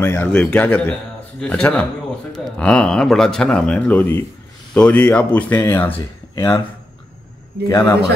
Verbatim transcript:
मैं यार देव क्या कहते हैं, अच्छा नाम, हाँ बड़ा अच्छा नाम है। लो जी, तो जी आप पूछते हैं यहाँ से, यहाँ क्या नाम है?